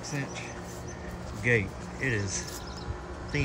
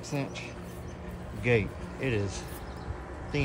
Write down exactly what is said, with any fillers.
six inch gate. It is